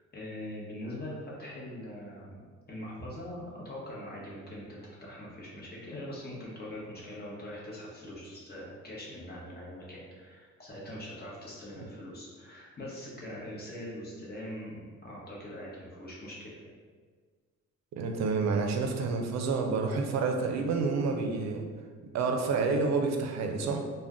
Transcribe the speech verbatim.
آه، بالنسبة لفتح ال- المحفظة، أتوقع إنه عادي ممكن أنت تفتحها، مفيش مشاكل. هي بس ممكن تواجهك مشكلة لو أنت رايح تسحب فلوس آه، كاش منها من أي مكان. ساعتها مش هتعرف تستلم الفلوس. بس كإرسال واستلام أعتقد عادي مفهوش مشكلة يعني. يعني تمام، يعني عشان افتح محفظة بروح الفرع تقريبا وهما بي اقرب فرع ليا هو بيفتح عادي، صح؟